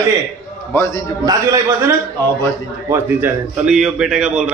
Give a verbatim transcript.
बस दिन्छु दाजुलाई बस्दैन? अँ बस दिन्छु बस दिन्छ। चलो यो बेटा का बोल रहा